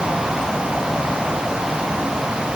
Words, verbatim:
(no speech)